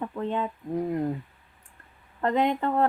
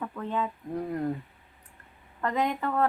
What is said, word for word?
Napuyat. Mm. Pag ganitong